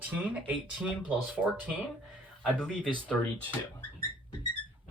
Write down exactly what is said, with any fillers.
eighteen plus fourteen, I believe is thirty-two.